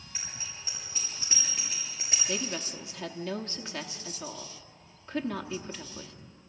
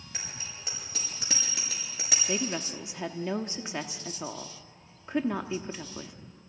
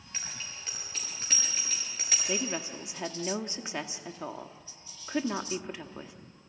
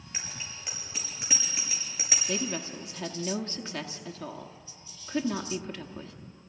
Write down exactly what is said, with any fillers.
Lady Russell's had no success at all. Could not be put up with.